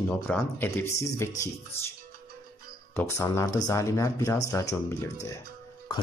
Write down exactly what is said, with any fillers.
Nobran edepsiz ve keyifçi. doksanlarda zalimler biraz racon bilirdi.